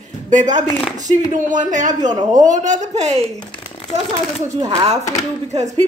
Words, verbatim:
Baby, I be, she be doing one thing, I be on a whole nother page. Sometimes that's what you have to do because people